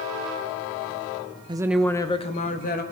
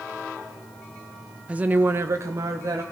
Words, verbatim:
Has anyone ever come out of that